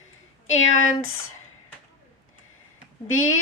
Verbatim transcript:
And these